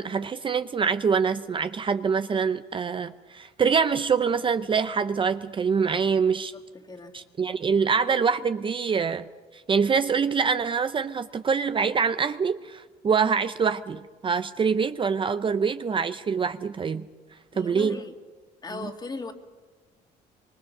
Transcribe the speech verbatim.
هتحسي إن أنتِ معاكِ وَنَس، معاكِ حد مثلًا آآ ترجعي من الشغل مثلًا تلاقي حد تقعدي تتكلمي معاه، مش بالضبط كده. مش يعني القعدة لوحدِك دي يعني في ناس تقول لِك لأ أنا مثلًا هاستقل بعيد عن أهلي وهاعيش لوحدي، هاشتري بيت والّا هأجر بيت وهاعيش فيه لوحدي طيب، طب ليه؟ آه، فين الو